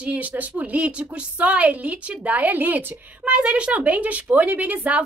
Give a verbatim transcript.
artistas, políticos, só a elite da elite. Mas eles também disponibilizavam